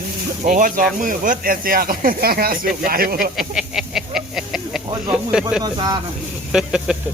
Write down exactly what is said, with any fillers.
โอ้สองมือเบิร์ดเอเชียสูบไหลเบิร์ดโอ้สองมือเบิร์ดตอนซานะ